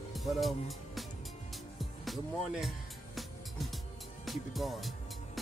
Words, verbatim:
But um, good morning. Keep it going.